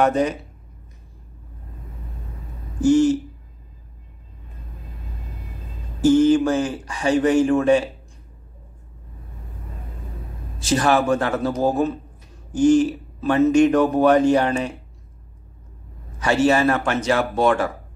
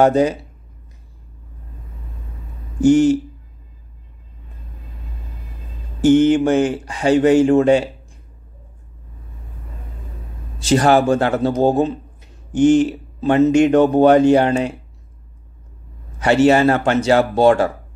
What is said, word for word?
കൂടാതെ ഈ ഈ ഹൈവേയിലൂടെ ശിഹാബ് നടന്നു പോകും. ഈ മണ്ഡി ഡോബുവാലിയാണ് ഹരിയാന പഞ്ചാബ് ബോർഡർ.